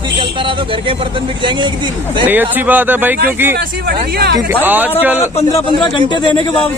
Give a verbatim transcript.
चलता रहा तो घर के बर्तन बिक जाएंगे एक दिन। नहीं अच्छी बात है भाई, क्योंकि आजकल पंद्रह पंद्रह घंटे देने के बावजूद